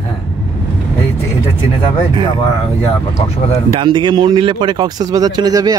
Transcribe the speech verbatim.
হ্যাঁ এই এটা চেনে যাবে, আবার ওই যে কক্সবাজার ডান দিকে মোড় নিলে পরে কক্সবাজার চলে যাবে।